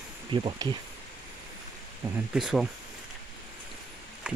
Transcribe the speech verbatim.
Bia aqui. Tá vendo, pessoal?